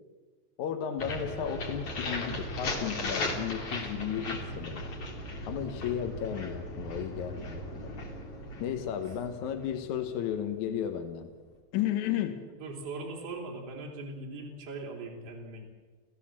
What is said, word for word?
Oradan bana mesela oturmuş bir parfümler bin dokuz yüz yirmi yedi sene. Ama şey gelmiyor aklıma, ayı gelmiyor. Neyse abi, ben sana bir soru soruyorum, geliyor benden. Dur, sorunu sorma da ben önce bir gideyim çay alayım kendime.